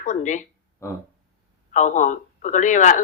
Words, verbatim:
คนเด้เออเข้าห้องเพิ่นก็เลยว่า